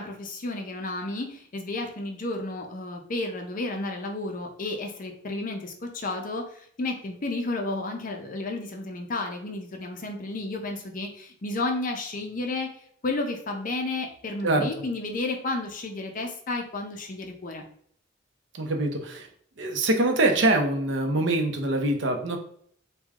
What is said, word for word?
professione che non ami e svegliarti ogni giorno, uhm, per dover andare al lavoro e essere terribilmente scocciato, ti mette in pericolo anche a livello di salute mentale, quindi ritorniamo sempre lì. Io penso che bisogna scegliere quello che fa bene per noi, Certo, quindi vedere quando scegliere testa e quando scegliere cuore. ho capito. Ehm, secondo te c'è un momento nella vita, no